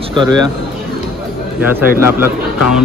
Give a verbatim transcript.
करूया. या साईडला आपला काउंट